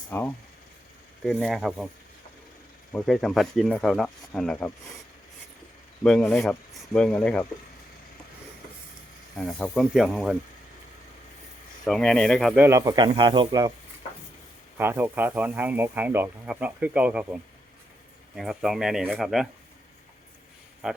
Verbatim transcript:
เอาตื่นแน่ครับผมไม่เคยสัมผัสกินนะครับเนาะนั่นแหละครับเบิ้งอะไรครับเบิ้งอะไรครับนั่นแหละครับความเชื่องของคนสองแม่นี่นะครับเด้อรับประกันขาทกแล้วขาทกขาถอนหางมกหางดอกนะครับเนาะคือเก่าครับผมนี่ครับสองแม่นี่นะครับเด้อขา